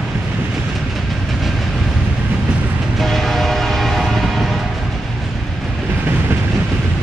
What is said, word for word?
(no speech)